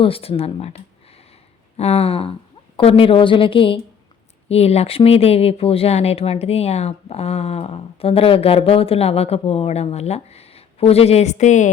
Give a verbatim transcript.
వస్తుందన్నమాట. కొన్ని రోజులకి ఈ లక్ష్మీదేవి పూజ అనేటువంటిది తొందరగా గర్భవతులు అవ్వకపోవడం వల్ల పూజ చేస్తే